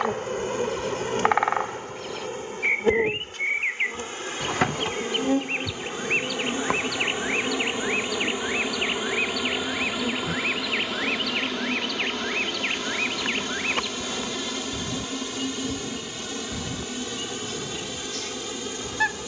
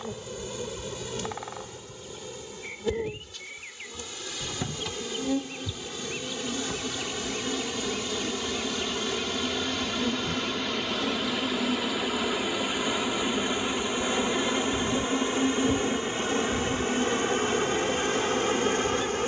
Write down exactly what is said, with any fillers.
(no speech)